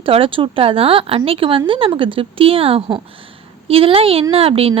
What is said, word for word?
தொடச்சி விட்டாதான் அன்றைக்கி வந்து நமக்கு திருப்தியும் ஆகும். இதெல்லாம் என்ன அப்படின்னா